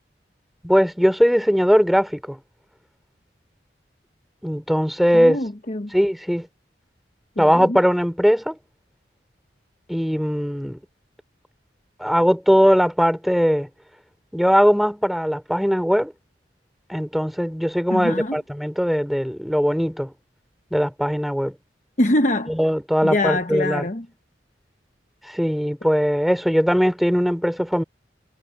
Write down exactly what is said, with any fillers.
Pues yo soy diseñador gráfico. Entonces, Mm, qué, sí, sí. qué Trabajo bien. para una empresa y mm, hago toda la parte, yo hago más para las páginas web, entonces yo soy como del Ajá. departamento de, de lo bonito de las páginas web, todo- toda la Ya, parte del arte. claro. Sí, pues eso, yo también estoy en una empresa familiar